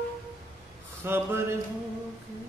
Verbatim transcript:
खबर हो